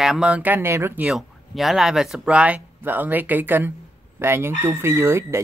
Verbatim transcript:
Cảm ơn các anh em rất nhiều. Nhớ like và subscribe và ấn đăng ký kênh và nhấn chuông phía dưới để